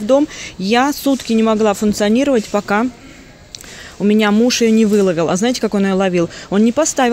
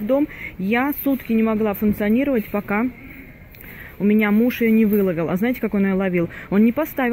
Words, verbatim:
дом. Я сутки не могла функционировать, пока у меня муж ее не выловил. А знаете, как он ее ловил? Он не поставил